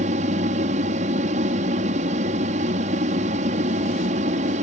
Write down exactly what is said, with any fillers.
(no speech)